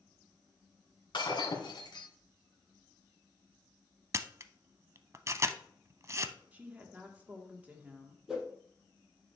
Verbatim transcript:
She had not spoken to him